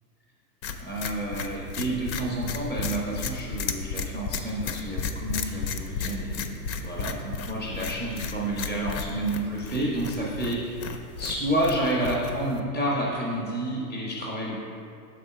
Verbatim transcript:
Euh, et de temps en temps, bah, ma passion, je, je la fais en semaine parce qu'il y a beaucoup de monde qui a le week-end. Voilà, donc moi j'ai la chance de pouvoir me libérer en semaine, donc je le fais. Donc ça fait soit j'arrive à la prendre tard l'après-midi et je travaille